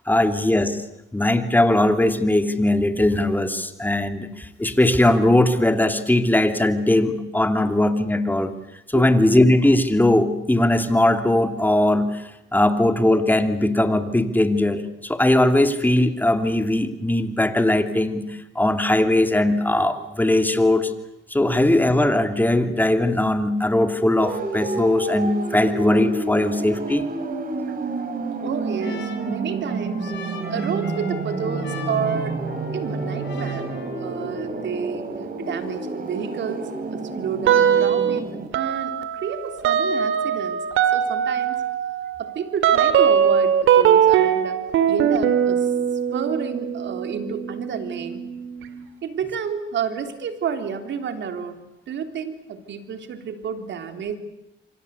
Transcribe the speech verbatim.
Ah, yes. Night travel always makes me a little nervous, and especially on roads where the street lights are dim or not working at all. So, when visibility is low, even a small town or a pothole can become a big danger. So, I always feel uh, maybe we need better lighting on highways and uh, village roads. So, have you ever uh, drive, driven on a road full of pesos and felt worried for your safety? Oh, yes, many times. Uh, roads with the potholes are a nightmare. Uh, they damage vehicles, uh, slow down traffic, and create a sudden accidents. So sometimes uh, people try to avoid potholes and uh, end up uh, spurring uh, into another lane. It becomes uh, risky for everyone around. Do you think uh, people should report damage